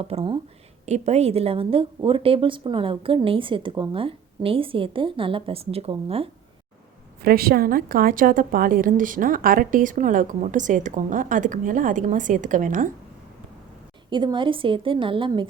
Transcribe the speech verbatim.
அப்புறம் இப்போ இதில் வந்து ஒரு டேபிள் ஸ்பூன் அளவுக்கு நெய் சேர்த்துக்கோங்க. நெய் சேர்த்து நல்லா பிசைஞ்சுக்கோங்க. ஃப்ரெஷ்ஷான காய்ச்சாத பால் இருந்துச்சுன்னா அரை டீஸ்பூன் அளவுக்கு மட்டும் சேர்த்துக்கோங்க. அதுக்கு மேலே அதிகமாக சேர்த்துக்க வேணாம். இது மாதிரி சேர்த்து நல்லா மிக்ஸ்